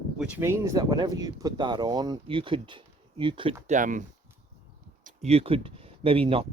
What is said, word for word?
which means that whenever you put that on, you could you could um, you could maybe not